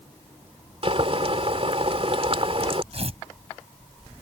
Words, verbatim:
(no speech)